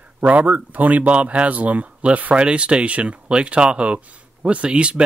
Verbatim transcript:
Robert Pony Bob Haslam left Friday Station, Lake Tahoe, with the eastbound